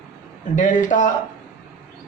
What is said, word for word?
delta